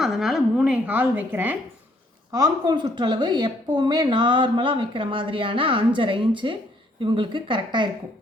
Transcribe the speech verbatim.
அதனால் மூணே கால் வைக்கிறேன். ஆம்கோல் சுற்றளவு எப்போவுமே நார்மலாக வைக்கிற மாதிரியான அஞ்சரை இன்ச்சு இவங்களுக்கு கரெக்டாக இருக்கும்.